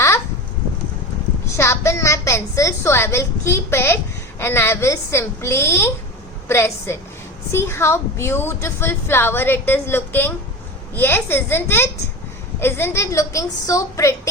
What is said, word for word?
have sharpened my pencil, so I will keep it and I will simply press it. See how beautiful flower it is looking? Yes, isn't it? Isn't it looking so pretty?